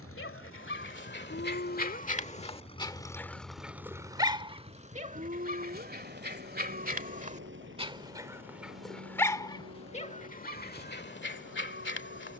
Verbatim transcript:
(no speech)